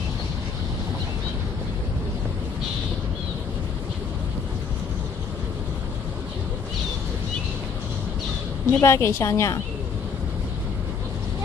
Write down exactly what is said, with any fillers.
你要不要给小鸟？